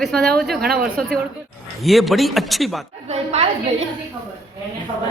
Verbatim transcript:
ઓફિસમાં જાઉં છું, ઘણા વર્ષોથી ઓળખું. ये बड़ी अच्छी बात.